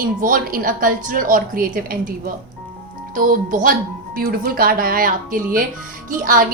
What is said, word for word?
involved in a cultural or creative endeavor. तो बहुत beautiful card आया है आपके लिए कि आगे